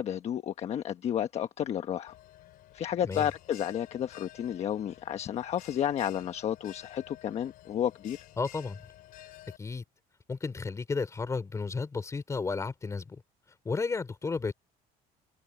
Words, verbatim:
بهدوء وكمان أدّي وقت أكتر للراحة. في حاجات بقى تمام. أركّز عليها كده في الروتين اليومي عشان أحافظ يعني على نشاطه وصحته كمان وهو كبير؟ آه طبعًا، أكيد. ممكن تخلّيه كده يتحرّك بنزهات بسيطة وألعاب تناسبه، وراجع الدكتور